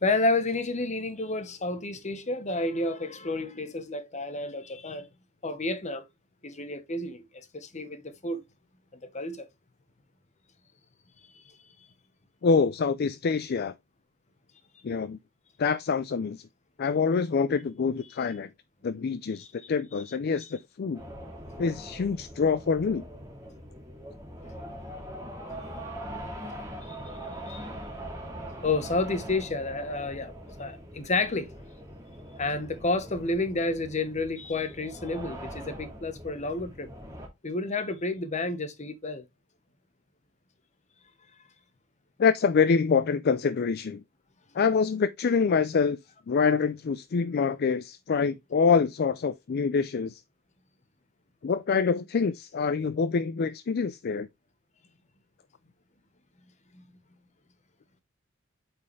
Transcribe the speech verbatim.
Well, I was initially leaning towards Southeast Asia. The idea of exploring places like Thailand or Japan or Vietnam is really appealing, especially with the food and the culture. Oh, Southeast Asia. You know, that sounds amazing. I've always wanted to go to Thailand. The beaches, the temples, and yes, the food is huge draw for me. Oh, Southeast Asia. Uh, uh, yeah, so- exactly. And the cost of living there is generally quite reasonable, which is a big plus for a longer trip. We wouldn't have to break the bank just to eat well. That's a very important consideration. I was picturing myself wandering through street markets, trying all sorts of new dishes. What kind of things are you hoping to experience there?